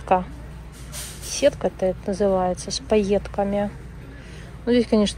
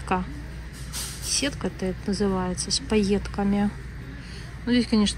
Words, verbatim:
Сетка-то это называется, с пайетками. Ну, здесь, конечно,